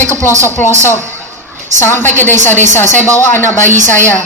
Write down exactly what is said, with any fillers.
ke pelosok-pelosok sampai ke desa-desa. Saya bawa anak bayi saya.